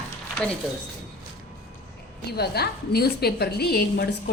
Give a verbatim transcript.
ಬನ್ನಿ ತೋರಿಸ್ತೀನಿ. ಇವಾಗ ನ್ಯೂಸ್ ಪೇಪರ್ಲಿ ಹೇಗೆ ಮಡಿಸ್ಕೊಂಡು